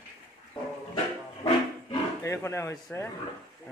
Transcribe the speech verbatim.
এইখনে হৈছে